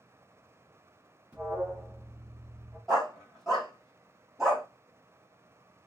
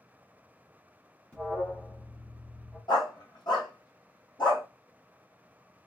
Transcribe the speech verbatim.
(no speech)